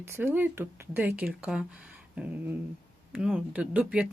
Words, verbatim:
Цвіли тут декілька, ну, до